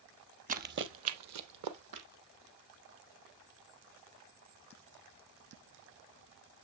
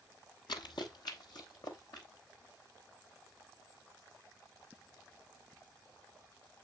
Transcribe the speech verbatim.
(no speech)